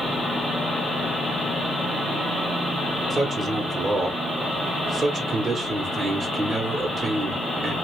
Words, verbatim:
Such is not the law. Such a condition of things can never obtain